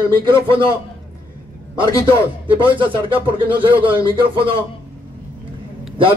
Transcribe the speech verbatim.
El micrófono, Marquitos, ¿te podés acercar porque no llego con el micrófono?